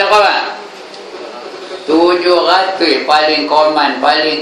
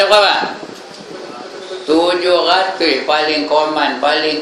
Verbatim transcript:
Tujuh ratus paling common, paling